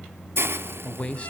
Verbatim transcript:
a waste.